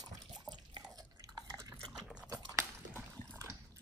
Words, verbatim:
(no speech)